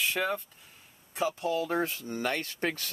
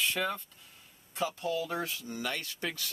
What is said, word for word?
shift, cup holders, nice big